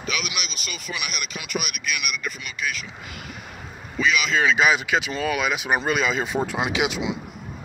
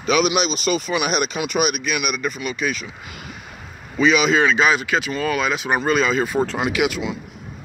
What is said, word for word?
The other night was so fun, I had to come try it again at a different location. We out here and the guys are catching walleye. That's what I'm really out here for, trying to catch one.